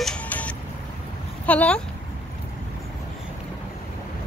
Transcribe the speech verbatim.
Hello?